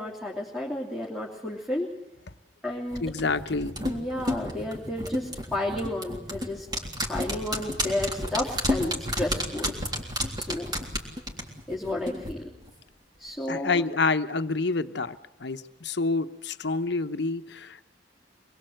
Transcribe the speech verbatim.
not satisfied or they are not fulfilled, and Exactly. yeah, they are they're just piling on. They're just piling on their stuff and stressful. So is what I feel. I, I, So I agree with that. I s- so strongly agree.